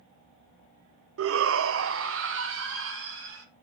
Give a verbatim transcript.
(no speech)